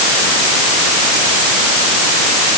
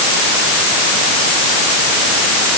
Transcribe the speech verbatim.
(no speech)